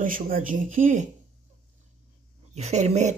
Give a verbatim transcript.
Enxugadinho aqui de fermento.